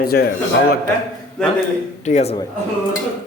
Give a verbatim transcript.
যে ভালো লাগতো ঠিক আছে ভাই।